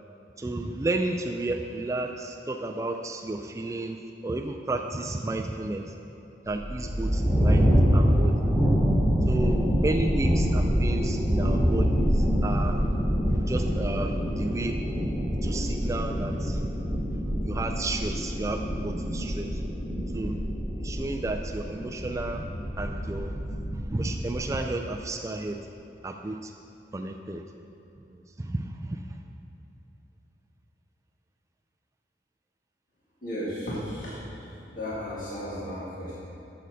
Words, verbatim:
So learning to re- relax, talk about your feelings, or even practice mindfulness can ease both mind and body. So many aches and pains in our bodies are just um, the way to signal that you had stress, you have bottle stress. So it's showing that your emotional and your emo- emotional health and physical health are both connected. Yes, that answers that question.